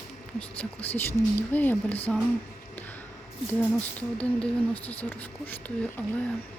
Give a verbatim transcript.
Ось ця класична Нівея бальзам дев'яносто один дев'яносто зараз коштує, але